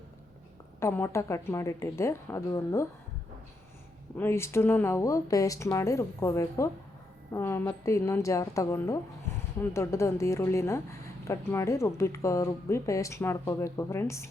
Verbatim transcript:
Tomato cut ಮಾಡಿಟ್ಟಿದ್ದೆ ಅದು ಒಂದು, ಇಷ್ಟನ್ನು ನಾವು ಪೇಸ್ಟ್ ಮಾಡಿ ರುಬ್ಕೋಬೇಕು. ಮತ್ತು ಇನ್ನೊಂದು ಜಾರ್ ತಗೊಂಡು ಒಂದು ದೊಡ್ಡದೊಂದು ಈರುಳ್ಳಿನ ಕಟ್ ಮಾಡಿ ರುಬ್ಬಿಟ್ಕೊ ರುಬ್ಬಿ ಪೇಸ್ಟ್ ಮಾಡ್ಕೋಬೇಕು ಫ್ರೆಂಡ್ಸ್.